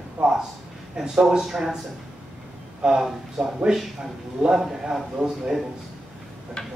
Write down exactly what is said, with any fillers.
cost, and so is transit. Um, so I wish, I would love to have those labels. But